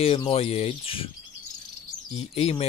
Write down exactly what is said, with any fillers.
enoides e